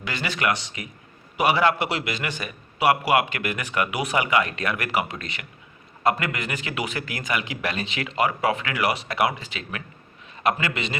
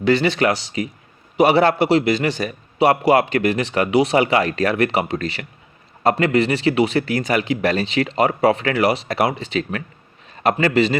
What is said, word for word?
business class की, तो अगर आपका कोई बिजनेस है तो आपको आपके बिजनेस का दो साल का I T R with computation, अपने बिजनेस की दो से तीन साल की बैलेंस शीट और profit and loss account statement, अपने बिजनेस